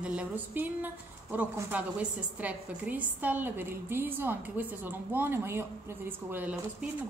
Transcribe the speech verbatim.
dell'Eurospin. Ora ho comprato queste strap crystal per il viso, anche queste sono buone, ma io preferisco quelle dell'Eurospin.